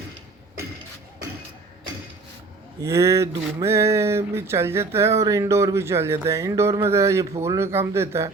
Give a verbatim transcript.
ये धूप में भी चल जाता है और इंडोर भी चल जाता है। इंडोर में ज़रा ये फूल में काम देता है,